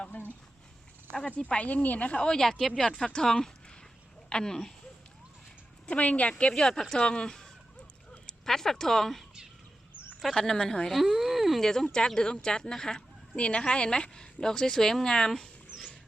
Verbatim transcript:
ดอกนึงนี่แล้วก็ที่ไปยังเงียนนะคะโอ้อยากเก็บยอดฝักทองอันทำไมยังอยากเก็บยอดฝักทองพัดฝักทองพัดน้ำมันหอยได้เดี๋ยวต้องจัดเดี๋ยวต้องจัดนะคะนี่นะคะเห็นไหมดอกสวยๆงาม